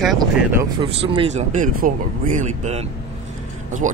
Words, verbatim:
Out here though, for some reason I've been here before, but really burnt.